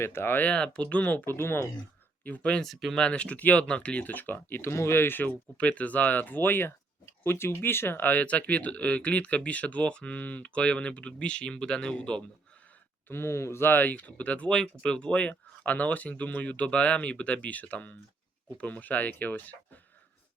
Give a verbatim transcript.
А я подумав, подумав, і в принципі в мене ж тут є одна кліточка. І тому вирішив купити зараз двоє. Хотів більше, але ця клітка більше двох, коли вони будуть більше, їм буде неудобно. Тому зараз їх тут буде двоє, купив двоє, а на осінь, думаю, доберемо і буде більше. Там купимо ще якихось